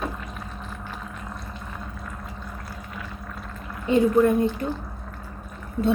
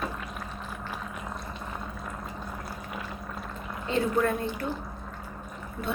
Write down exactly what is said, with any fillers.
এর উপরে আমি একটু